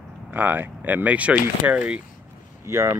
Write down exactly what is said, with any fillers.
All right, and make sure you carry your